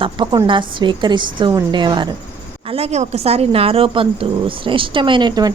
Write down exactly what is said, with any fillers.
తప్పకుండా స్వీకరిస్తూ ఉండేవారు. అలాగే ఒకసారి నారోపంతు శ్రేష్టమైనటువంటి